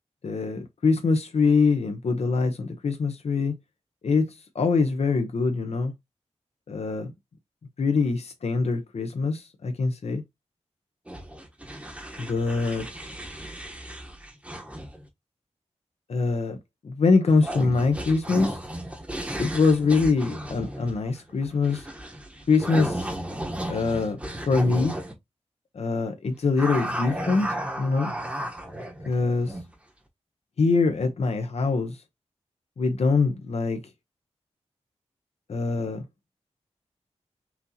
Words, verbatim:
the Christmas tree and put the lights on the Christmas tree. It's always very good, you know. Uh, Pretty standard Christmas, I can say. But uh, when it comes to my Christmas, it was really a, a nice Christmas. Christmas uh, for me, uh, it's a little different, you know, because here at my house we don't like uh,